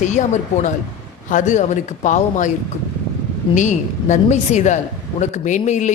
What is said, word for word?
செய்யாமற் போனால் அது அவனுக்கு பாவமாயிருக்கும். நீ நன்மை செய்தால் உனக்கு மேன்மை இல்லை